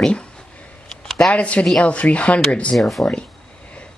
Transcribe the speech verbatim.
That is for the L three hundred zero forty.